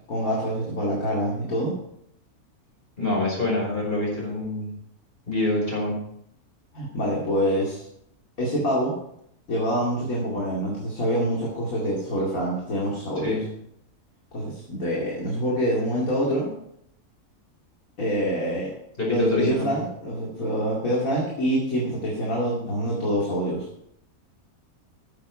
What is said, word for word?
con gafas para la cara y todo. No, me suena haberlo visto en un video del chabón. Vale, pues ese pavo llevaba mucho tiempo con él, ¿no? Entonces sabía muchas cosas de, sobre Frank, tenía muchos saboreos. Sí. Entonces, de, no sé por qué, de un momento a otro, eh, Le lo pidió despedió autorización. Frank, lo despedió Frank y Chip empezó a traicionarlo dando todos los saboreos.